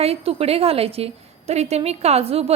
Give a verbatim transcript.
काही तुकडे घालायचे. तर इथे मी काजू